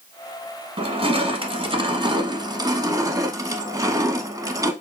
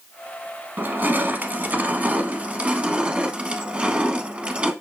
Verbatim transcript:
(no speech)